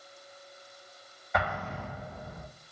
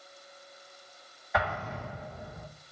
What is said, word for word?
(no speech)